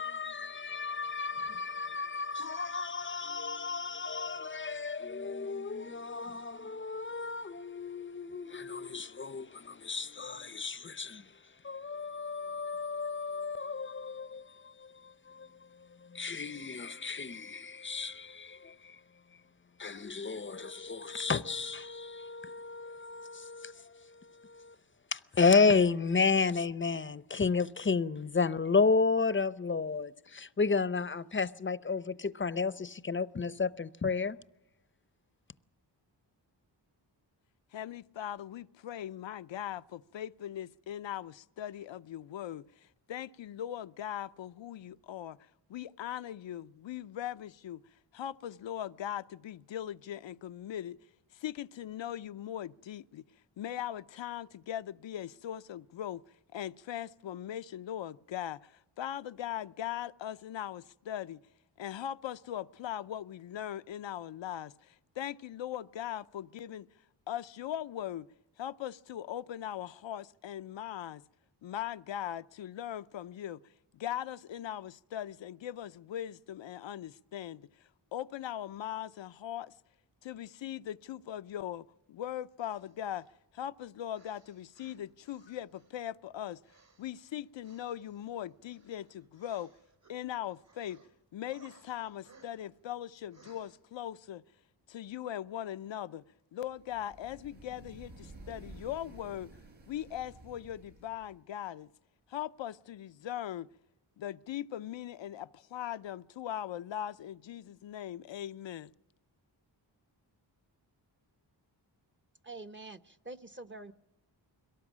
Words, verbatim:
Written, King of Kings and Lord of Lords. Amen, amen. King of Kings and Lord of Lords. We're going to uh, pass the mic over to Cornell so she can open us up in prayer. Heavenly Father, we pray, my God, for faithfulness in our study of your word. Thank you, Lord God, for who you are. We honor you. We reverence you. Help us, Lord God, to be diligent and committed, seeking to know you more deeply. May our time together be a source of growth and transformation, Lord God. Father God, guide us in our study and help us to apply what we learn in our lives. Thank you, Lord God, for giving us your word. Help us to open our hearts and minds, my God, to learn from you. Guide us in our studies and give us wisdom and understanding. Open our minds and hearts to receive the truth of your word, Father God. Help us, Lord God, to receive the truth you have prepared for us. We seek to know you more deeply and to grow in our faith. May this time of study and fellowship draw us closer to you and one another. Lord God, as we gather here to study your word, we ask for your divine guidance. Help us to discern the deeper meaning and apply them to our lives. In Jesus' name, amen. Amen. Thank you so very much.